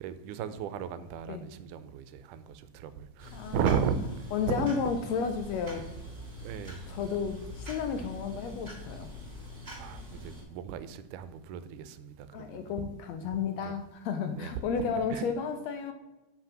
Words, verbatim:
유산소 하러 간다라는 네. 심정으로 이제 한 거죠, 드럼을. 아, 언제 한번 불러주세요. 네. 저도 신나는 경험 한번 해보고 싶어요. 아, 이제 뭔가 있을 때 한번 불러드리겠습니다. 아, 이거 감사합니다. 네. 오늘 대화 너무 즐거웠어요.